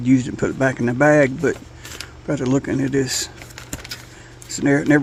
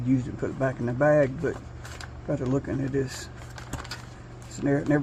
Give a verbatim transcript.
Used it and put it back in the bag, but after looking at this scenario, never